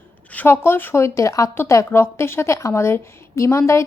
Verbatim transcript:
সকল শহীদদের আত্মত্যাগ রক্তের সাথে আমাদের ইমানদারি